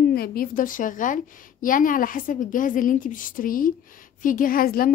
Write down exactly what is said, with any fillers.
بيفضل شغال يعني على حسب الجهاز اللي انت بتشتريه. في جهاز لما